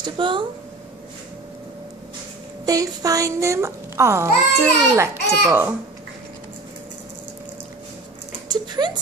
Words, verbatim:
vegetable? They find them all delectable. To Prince